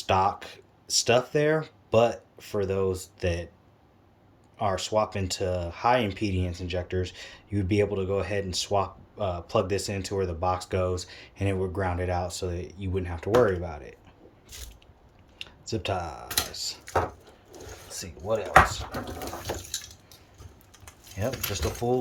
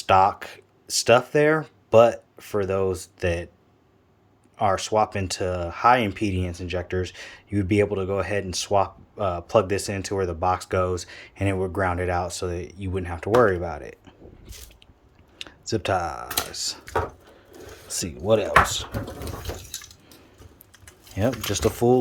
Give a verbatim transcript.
stock stuff there, but for those that are swapping to high impedance injectors, you would be able to go ahead and swap, uh, plug this into where the box goes, and it would ground it out so that you wouldn't have to worry about it. Zip ties. Let's see what else. Yep, just a full